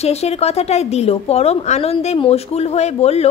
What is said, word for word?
শেষের কথাটাই দিল। পরম আনন্দে মশগুল হয়ে বলল,